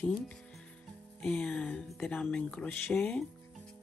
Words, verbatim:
and then I'm in crochet